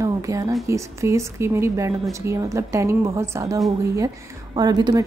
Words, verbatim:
हो गया ना कि इस फेस की मेरी बैंड बच गई है, मतलब टैनिंग बहुत ज़्यादा हो गई है। और अभी तो मैं